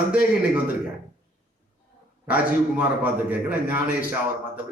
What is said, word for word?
சந்தேகம் இன்னைக்கு வந்திருக்கேன். ராஜீவ் குமாரை பார்த்து கேட்கிறேன், ஞானேஷ் அவர் மற்றபடி